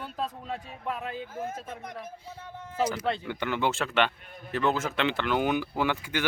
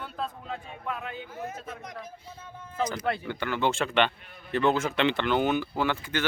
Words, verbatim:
दोन तास उन्हाचे बारा एक दोनच्या दरम्यान सावली पाहिजे. मित्रांनो बघू शकता, हे बघू शकता मित्रांनो ऊन उन्हात किती